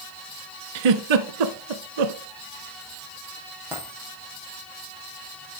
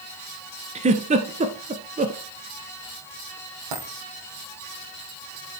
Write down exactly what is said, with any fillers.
(no speech)